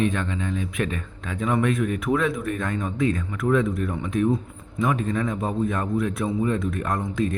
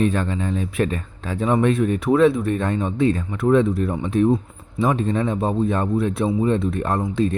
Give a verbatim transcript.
家ကနန်းလည်းဖြစ်တယ်ဒါကျွန်တော်မိတ်ဆွေတွေထိုးတဲ့သူတွေတိုင်းတော့သိတယ်မထိုးတဲ့သူတွေတော့မသိဘူးเนาะဒီကနန်းနဲ့ပေါက်ဘူးရဘူးတဲ့ကြုံမှုတဲ့သူတွေအားလုံးသိတယ်